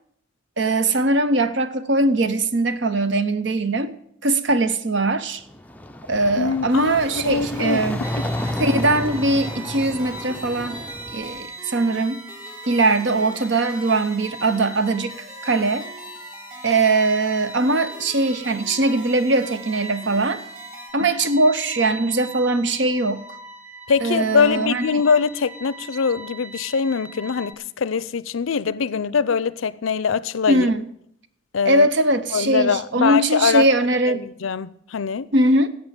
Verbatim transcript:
Ee, sanırım Yapraklı Koyun gerisinde kalıyordu, emin değilim. Kız Kalesi var. Ee, Hmm, Ama aa şey doğru. e, kıyıdan bir iki yüz metre falan e, sanırım ileride ortada duran bir ada, adacık kale. Ee, ama şey yani içine gidilebiliyor tekneyle falan. Ama içi boş, yani müze falan bir şey yok. Ee, Peki böyle bir gün Hani böyle tekne turu gibi bir şey mümkün mü? Hani Kız Kalesi için değil de bir günü de böyle tekneyle açılayım. hmm, Ee, evet evet, Koylara. şey onun için Belki şeyi Araklı'ya da öneri. gideceğim. Hani. Hı hı.